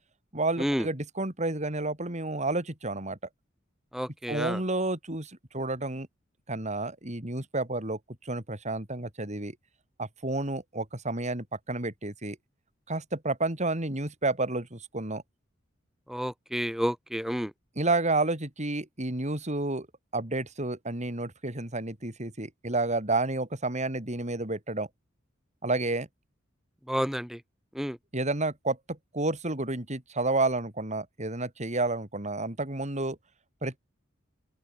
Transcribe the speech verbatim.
వాళ్ళు హ్మ్. కొద్దిగా డిస్కౌంట్ ప్రైస్ గాని లోపల మేము ఆలోచించామనమాట. ఈ ఓకే. ఆ! ఫోన్‌లో చూసి చూడటం కన్నా, ఈ న్యూస్ పేపర్‌లో కూర్చొని ప్రశాంతంగా చదివి, ఆ ఫోను ఒక సమయాన్ని పక్కన పెట్టేసి, కాస్త ప్రపంచాన్ని న్యూస్ పేపర్‌లో చూసుకుందాం. ఓకే. ఓకే. హ్మ్. ఇలాగ ఆలోచించి ఈ న్యూసు అప్డేట్స్ అన్నీ నోటిఫికేషన్స్ అన్నీ తీసేసి, ఇలాగ దాని యొక్క సమయాన్ని దీని మీద పెట్టడం. అలాగే బావుందండి. హ్మ్. ఏదన్నా కొత్త కోర్సుల గురించి చదవాలనుకున్నా, ఏదైనా చేయాలనుకున్నా, అంతకుముందు ప్రతి